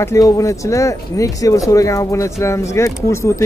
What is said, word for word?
Hurmatli obunachilar, Nexia bir so'ragan obunachilarimizga kurs o'tib